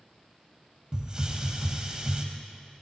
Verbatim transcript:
(no speech)